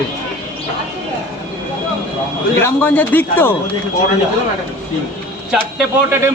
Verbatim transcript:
গ্রামগঞ্জের দিক তো চারটে পরোটা